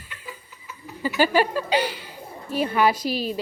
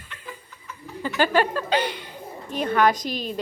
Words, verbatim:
ఈ হাসি